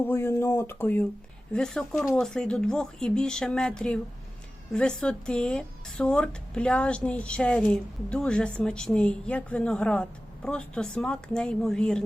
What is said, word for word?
ноткою, високорослий до двох і більше метрів висоти, сорт пляжний черрі, дуже смачний, як виноград, просто смак неймовірний.